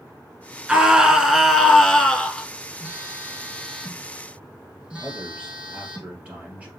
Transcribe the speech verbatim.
Ah! Others, after a time,